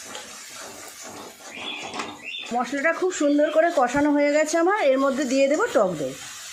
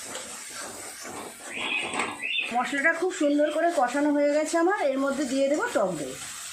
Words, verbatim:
মশলাটা খুব সুন্দর করে কষানো হয়ে গেছে আমার। এর মধ্যে দিয়ে দেবো টক দই।